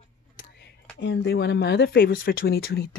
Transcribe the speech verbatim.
And then one of my other favorites for twenty twenty-three